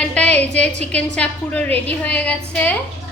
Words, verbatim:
এই যে চিকেন চাপ পুরো রেডি হয়ে গেছে।